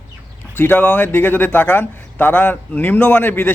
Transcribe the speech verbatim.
চিটাগংয়ের দিকে যদি তাকান, তারা নিম্নমানের বিদেশি